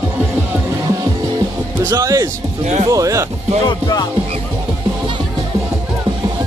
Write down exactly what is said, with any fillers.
Because that is from yeah. before, yeah.